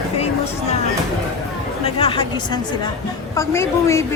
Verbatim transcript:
Famous na naghahagisan sila. Pag may bumibili